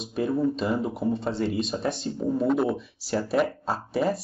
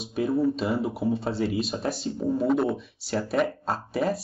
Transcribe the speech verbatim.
perguntando como fazer isso, até se o mundo, se até, até